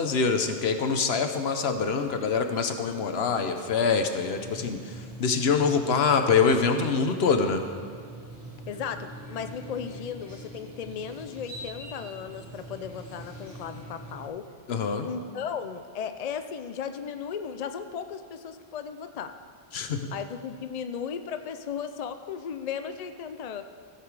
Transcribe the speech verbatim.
assim, porque aí quando sai a fumaça branca, a galera começa a comemorar, e é festa, e é tipo assim, decidiram um novo Papa, e é o evento no mundo todo, né? Exato, mas me corrigindo, você tem que ter menos de oitenta anos para poder votar na conclave papal. Uhum. Então, é, é assim, já diminui muito, já são poucas pessoas que podem votar. Aí tu diminui para pessoas só com menos de oitenta anos.